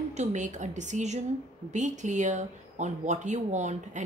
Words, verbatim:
To make a decision, be clear on what you want and